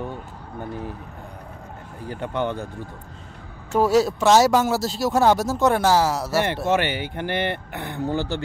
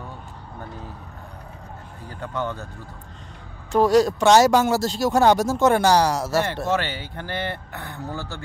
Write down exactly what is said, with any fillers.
মানে ইয়েটা পাওয়া যায় দ্রুত। তো প্রায় বাংলাদেশে কি ওখানে আবেদন করে না? করে এখানে মূলত